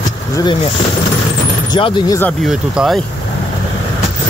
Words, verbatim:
żeby mnie dziady nie zabiły tutaj.